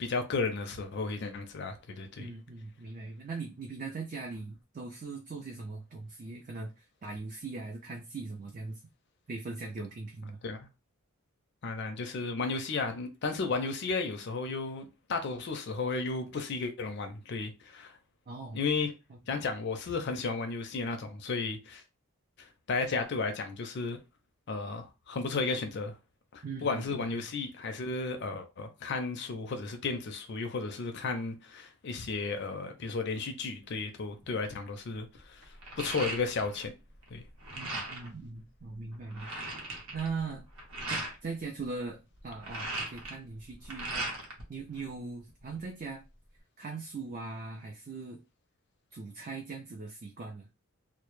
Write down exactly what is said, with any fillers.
比较个人的时候会这样子啊，对对对。嗯嗯，明白明白。那你你平常在家里都是做些什么东西？可能打游戏啊，还是看戏什么这样子？可以分享给我听听吗？对啊。啊，当然就是玩游戏啊，但是玩游戏呢，有时候又大多数时候呢又不是一个人玩，对，因哦，为讲讲我是很喜欢玩游戏的那种，所以待在家对我来讲就是呃很不错的一个选择，不管是嗯玩游戏还是呃呃看书或者是电子书，又或者是看一些呃比如说连续剧，对，都对我来讲都是不错的这个消遣，对。嗯嗯嗯，我明白明白。那在在家除了啊啊，你可以看连续剧，还你你有好像在家看书啊，还是煮菜这样子的习惯呢？